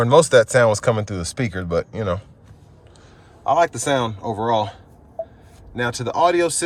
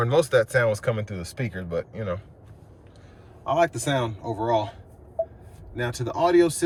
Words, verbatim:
And most of that sound was coming through the speakers, but you know, I like the sound overall. Now to the audio system.